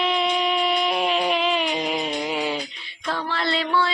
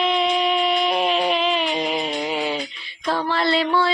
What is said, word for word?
কমালে মই